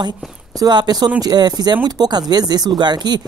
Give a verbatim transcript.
Se a pessoa não é, fizer muito poucas vezes esse lugar aqui,